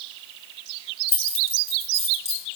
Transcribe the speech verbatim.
(no speech)